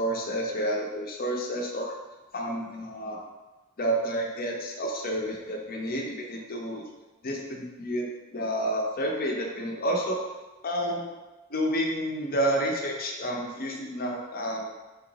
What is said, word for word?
sources, we have resources or um, uh, the targets of service that we need. We need to distribute the survey that we need. Also, um, doing the research, um, you should not um,